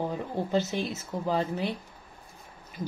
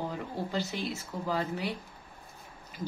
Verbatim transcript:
और ऊपर से इसको बाद में